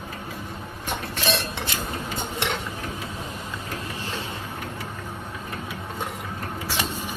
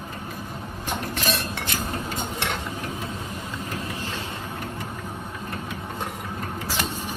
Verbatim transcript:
(no speech)